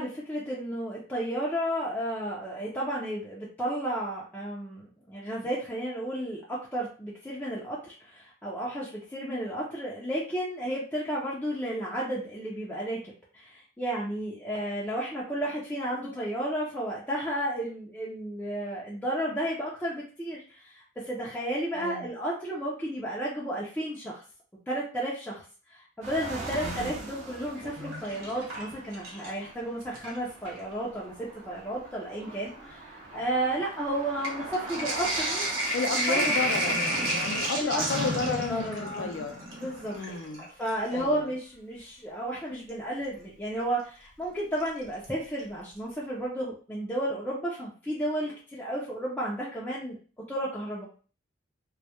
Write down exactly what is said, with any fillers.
فكرة إنه الطيارة آآ طبعًا هي بتطلّع آمم غازات خلّينا نقول أكتر بكتير من القطر أو أوحش بكتير من القطر، لكن هي بترجع برضه للعدد اللي بيبقى راكب، يعني آآ لو إحنا كل واحد فينا عنده طيارة فوقتها ال ال الضرر ده هيبقى أكتر بكتير، بس تخيّلي بقى إمم. القطر ممكن يبقى راكبه ألفين شخص أو تلات آلاف شخص، فبدل ما التلات آلاف دول كلّهم سافروا بطيارات مثلًا كان هيحتاجوا مثلًا خمس طيارات والّا ست طيارات والّا أيًا كان، آآ لأ هو هُم سافروا بالقطر هي أقل ضررًا، يعني القطر أقل ضررًا من الطيارة. بالضبط، إمم. فاللي هو أيوه. مش مش هو إحنا مش بنقلل يعني هو ممكن طبعًا يبقى سافر عشان هو سافر برضه من دول أوروبا، ففي دول كتير أوي في أوروبا عندها كمان قطورة كهربا.